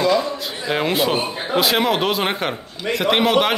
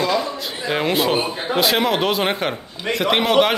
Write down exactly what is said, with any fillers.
É um só. Você é maldoso, né, cara? Você tem maldade.